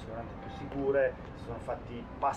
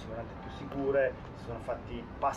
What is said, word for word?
sicuramente più sicure, si sono fatti passi